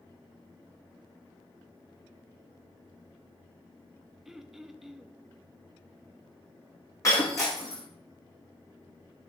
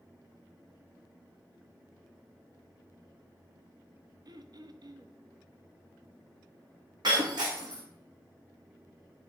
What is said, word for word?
(no speech)